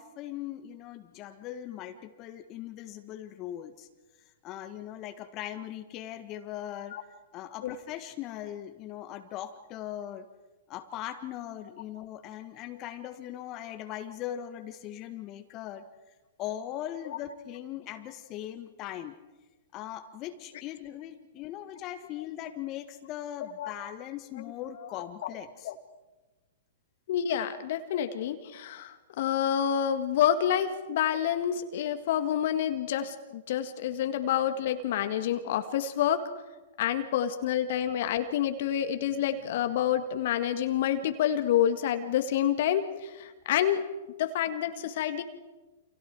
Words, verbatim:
often, you know, juggle multiple invisible roles. Uh, you know, like a primary caregiver, uh, a professional, you know, a doctor, a partner, you know, and and kind of, you know, an advisor or a decision maker, all the thing at the same time, uh, which you which, you know which I feel that makes the balance more complex. Yeah, definitely. Uh, work-life balance eh, for women it just just isn't about like managing office work and personal time. I think it wi- it is like about managing multiple roles at the same time, and the fact that society